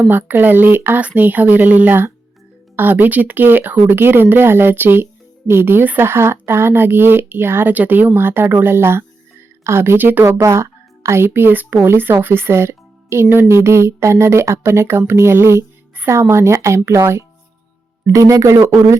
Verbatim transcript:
ಮಕ್ಕಳಲ್ಲಿ ಆ ಸ್ನೇಹವಿರಲಿಲ್ಲ. ಅಭಿಜಿತ್ಗೆ ಹುಡುಗಿರೆಂದ್ರೆ ಅಲರ್ಜಿ. ನಿಧಿಯೂ ಸಹ ತಾನಾಗಿಯೇ ಯಾರ ಜೊತೆಯೂ ಮಾತಾಡೋಳಲ್ಲ. ಅಭಿಜಿತ್ ಒಬ್ಬ I P S police officer. ಇನ್ನು ನಿಧಿ ತನ್ನದೇ ಅಪ್ಪನ ಕಂಪನಿಯಲ್ಲಿ ಸಾಮಾನ್ಯ ಎಂಪ್ಲಾಯ್. ದಿನಗಳು ಉರುಳು